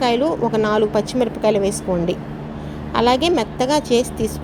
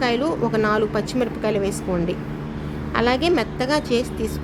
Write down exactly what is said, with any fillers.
కాయలు ఒక నాలుగు పచ్చిమిరపకాయలు వేసుకోండి. అలాగే మెత్తగా చేసి తీసుకోండి.